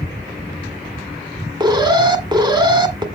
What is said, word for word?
(no speech)